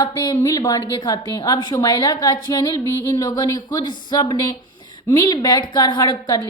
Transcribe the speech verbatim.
खाते, मिल बांट के खाते हैं। अब शुमाइला का चैनल भी इन लोगों ने खुद सब ने मिल बैठकर हड़प कर लिया।